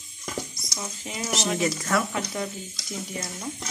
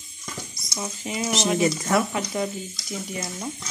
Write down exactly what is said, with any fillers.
صافي وغادي نقدر باليدين ديالنا.